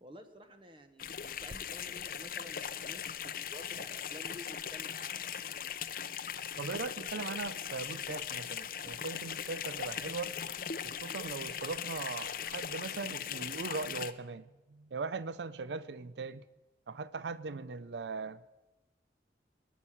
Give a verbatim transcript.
والله بصراحة أنا يعني ساعات كمان إيه مثلا ممكن وقت الأفلام دي بنتكلم طب ايه رأيك نتكلم عنها في بودكاست مثلا؟ يعني كل البودكاست هتبقى حلوة خصوصا لو استضفنا حد مثلا يقول رأيه هو كمان، يعني واحد مثلا شغال في الإنتاج أو حتى حد من ال